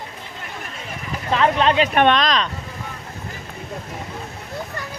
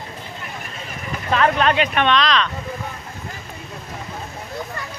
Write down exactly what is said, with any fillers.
Car black చేసినావా?